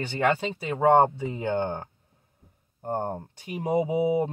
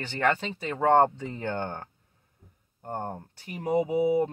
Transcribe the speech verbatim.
I think they robbed the uh, um, T-Mobile.